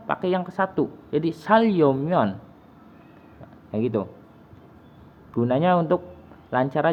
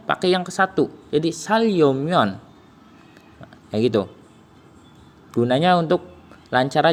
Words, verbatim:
pakai yang ke satu. Jadi salyomyeon. Kayak gitu. Gunanya untuk lancar